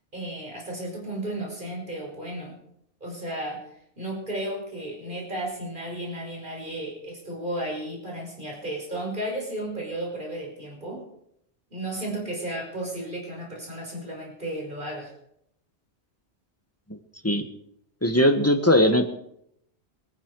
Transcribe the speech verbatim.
eh, hasta cierto punto inocente o bueno. O sea, no creo que neta, si nadie, nadie, nadie estuvo ahí para enseñarte esto, aunque haya sido un periodo breve de tiempo, no siento que sea posible que una persona simplemente lo haga. Sí, pues yo, yo todavía no